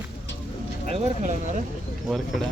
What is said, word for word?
वर खडा